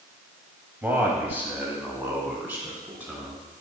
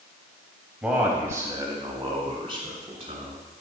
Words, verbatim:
Maud, he said in a low but respectful tone.